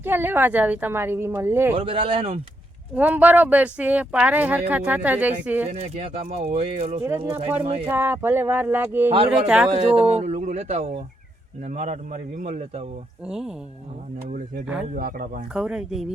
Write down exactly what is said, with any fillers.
ક્યાં લેવા જાવી તમારી વિમલ લે બરોબર આલે હે ઓમ બરોબર છે પારે હરખા થાતા જાય છે એને ક્યાં કામ હોય ઓલો ધીરજના ફળ મીઠા ભલે વાર લાગે નીરજ રાખજો લુગડું લેતા હો ને મારા તમારી વિમલ લેતા હો અને બોલે છે આકડા પાસે ખવરાઈ દે